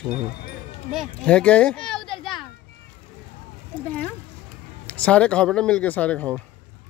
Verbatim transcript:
है क्या ये? उधर जा। सारे खाओ बेटा मिलके, सारे खाओ।